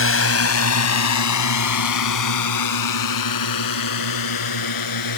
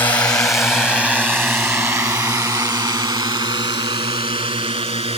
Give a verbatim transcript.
(no speech)